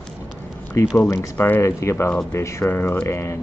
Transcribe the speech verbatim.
people inspired. I think about Bishro and